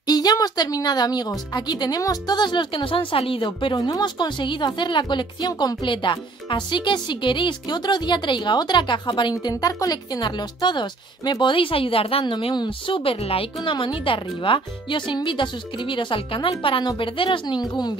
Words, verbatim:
Y ya hemos terminado, amigos. Aquí tenemos todos los que nos han salido, pero no hemos conseguido hacer la colección completa. Así que si queréis que otro día traiga otra caja para intentar coleccionarlos todos, me podéis ayudar dándome un super like, una manita arriba, y os invito a suscribiros al canal para no perderos ningún vídeo.